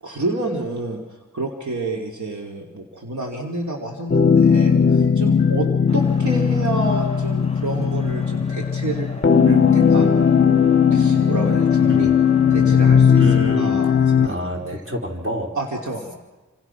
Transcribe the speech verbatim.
그러면은 그렇게 이제 뭐 구분하기 힘들다고 하셨는데 좀 어떻게 해야 좀 그런 거를 좀 대체를 내가 뭐라고 해야 되지? 충분히 대체를 할 수 있을까 음음음. 생각이 아 드는데 대처 방법? 아 대처 방법.